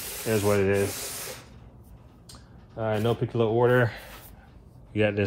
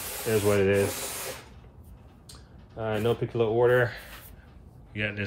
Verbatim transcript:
It is what it is. Uh, no particular order. You got this